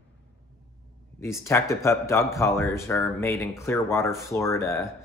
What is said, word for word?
These Tactipup dog collars are made in Clearwater, Florida.